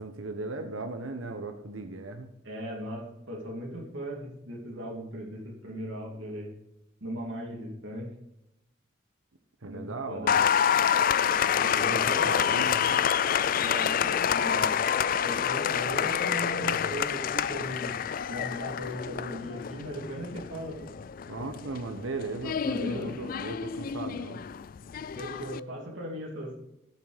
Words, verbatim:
O tiro dele é brabo, né? Neurótico de Guerra. É, nossa, eu sou muito fã desses, desses álbuns, desses primeiros álbuns dele, Numa Margem Distante. Ele é da hora. Nossa, mano, beleza. Passa pra mim essas